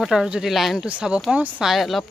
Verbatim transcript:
ফটোৰ যদি লাইনটো চাব পাওঁ চাই অলপ